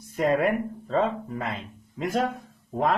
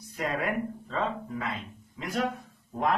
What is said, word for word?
seven र nine मिल्छ। one